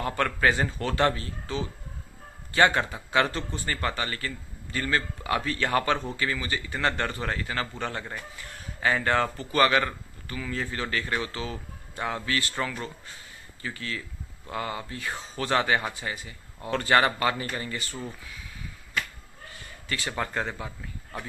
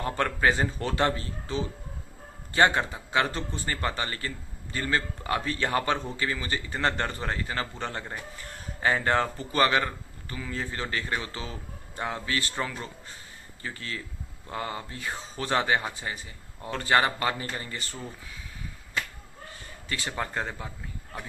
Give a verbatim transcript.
वहाँ पर प्रेजेंट होता भी तो क्या करता, कर तो कुछ नहीं पाता, लेकिन दिल में अभी यहाँ पर होके भी मुझे इतना दर्द हो रहा है, इतना बुरा लग रहा है। एंड uh, पुक्कू, अगर तुम ये वीडियो देख रहे हो तो बी स्ट्रॉन्ग ब्रो, क्योंकि uh, अभी हो जाता है हादसा ऐसे। और ज़्यादा बात नहीं करेंगे, सो ठीक से बात करते बाद में। अभी